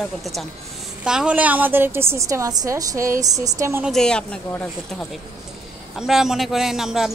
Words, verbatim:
করতে চান তাহলে আমাদের একটি সিস্টেম আছে, সেই সিস্টেম অনুযায়ী আপনাকে অর্ডার করতে হবে। আমরা মনে করেন আমরা